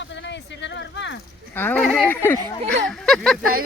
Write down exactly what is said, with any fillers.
அப்பதான் வேஸ்ட் வருமா